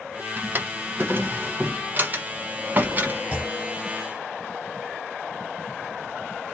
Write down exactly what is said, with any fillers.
(no speech)